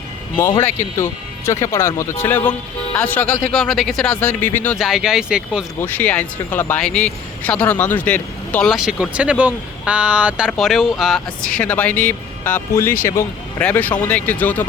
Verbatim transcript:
মহড়া কিন্তু চোখে পড়ার মতো ছিল। এবং আজ সকাল থেকেও আমরা দেখেছি রাজধানীর বিভিন্ন জায়গায় চেকপোস্ট বসিয়ে আইন শৃঙ্খলা বাহিনী সাধারণ মানুষদের তল্লাশি করছেন এবং তারপরেও সেনাবাহিনী, পুলিশ এবং র্যাবের সমন্বয়ে একটি যৌথ